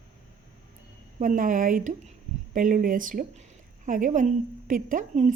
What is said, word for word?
ಒಂದು ಐದು ಬೆಳ್ಳುಳ್ಳಿ ಹೆಸರು, ಹಾಗೆ ಒಂದು ಪಿತ್ತ ಹುಣಸೆ